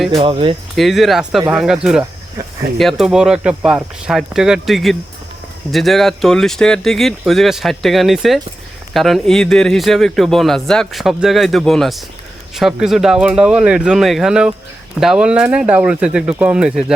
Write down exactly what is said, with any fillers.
এই যে রাস্তা ভাঙ্গাচুরা, এত বড় একটা পার্ক, ষাট টাকার টিকিট, যে জায়গায় চল্লিশ টাকার টিকিট ওই জায়গায় ষাট টাকা নিছে, কারণ ঈদের হিসেবে একটু বোনাস। যাক, সব জায়গায় তো বোনাস, সব কিছু ডাবল ডাবল, এর জন্য এখানেও ডাবল নেয় না, ডাবল চাইতে একটু কম নিয়েছে।